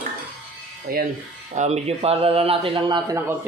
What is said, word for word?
Ayan, uh, medyo palala natin lang natin ng konti.